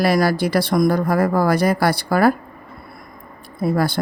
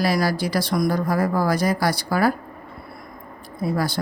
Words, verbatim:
এনার্জিটা সুন্দরভাবে পাওয়া যায় কাজ করার। এই বাসন